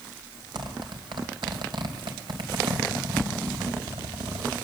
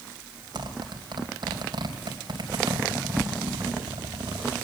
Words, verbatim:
(no speech)